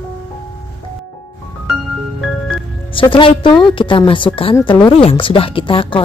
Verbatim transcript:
Setelah itu kita masukkan telur yang sudah kita